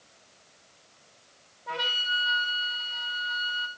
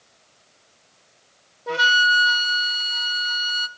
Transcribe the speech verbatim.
(no speech)